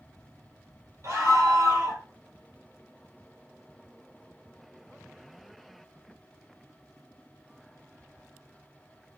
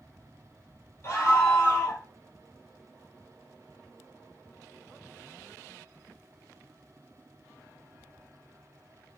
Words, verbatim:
(no speech)